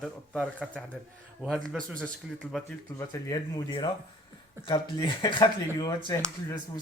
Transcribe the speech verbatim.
الطريقه تحضير. وهاد البسبوسه شكون اللي طلبت لي طلبتها لي هاد المديره، قالت لي قالت لي اليوم تشاهدت البسبوسه